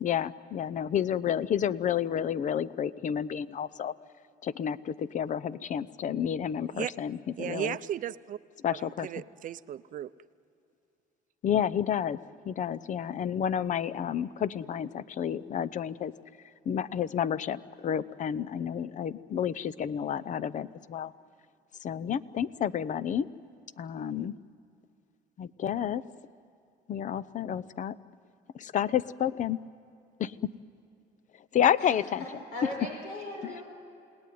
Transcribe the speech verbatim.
Yeah, yeah, no, he's a really he's a really, really, really great human being also to connect with if you ever have a chance to meet him in Yeah, person. He's a yeah, he really actually does post on special our person. Pivot Facebook group. Yeah, he does. He does. Yeah, and one of my um, coaching clients actually uh, joined his me- his membership group, and I know I believe she's getting a lot out of it as well. So yeah, thanks everybody. Um, I guess we are all set. Oh, Scott, Scott has spoken. See, I pay attention.